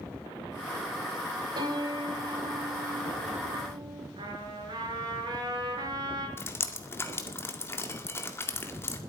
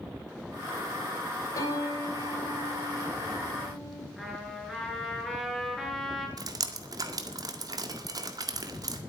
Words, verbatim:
(no speech)